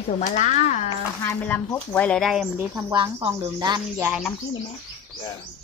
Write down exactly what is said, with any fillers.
Thường Mã Lá hai mươi lăm phút quay lại đây mình đi tham quan con đường đan dài năm ki lô mét. Yeah.